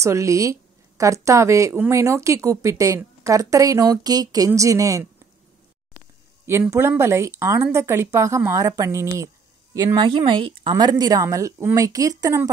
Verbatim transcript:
சொல்லி, கர்த்தாவே, உம்மை நோக்கி கூப்பிட்டேன், கர்த்தரை நோக்கி கெஞ்சினேன். என் புலம்பலை ஆனந்த களிப்பாக மாற பண்ணினீர். என் மகிமை அமர்ந்திராமல் உம்மை கீர்த்தனம்